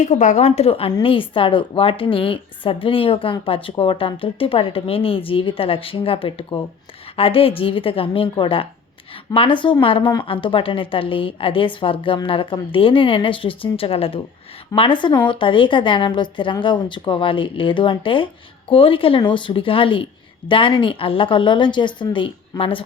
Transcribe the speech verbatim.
నీకు భగవంతుడు అన్నీ ఇస్తాడు, వాటిని సద్వినియోగం పరచుకోవటం, తృప్తి పడటమే నీ జీవిత లక్ష్యంగా పెట్టుకో. అదే జీవిత గమ్యం కూడా. మనసు మర్మం అంతుబట్టని తల్లి, అదే స్వర్గం నరకం దేనినైనా సృష్టించగలదు. మనసును తదేక ధ్యానంలో స్థిరంగా ఉంచుకోవాలి. లేదు అంటే కోరికలను సుడిగాలి దానిని అల్లకల్లోలం చేస్తుంది. మనసు